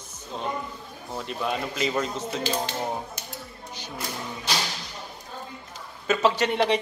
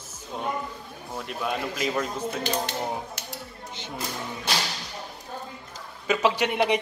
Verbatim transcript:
Oh, oh, di ba? Anong flavor gusto nyo? Oh. Hmm. Pero pag dyan ilagay